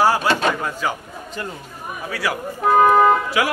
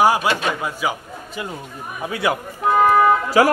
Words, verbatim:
हाँ बस भाई बस जाओ, चलो अभी जाओ, चलो।